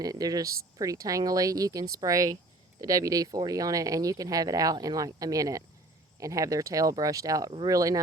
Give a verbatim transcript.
They're just pretty tangly. You can spray the W D forty on it and you can have it out in like a minute and have their tail brushed out really nice.